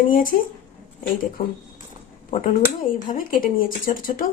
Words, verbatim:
নিয়েছি। এই দেখুন পটলগুলো এইভাবে কেটে নিয়েছি ছোট ছোট।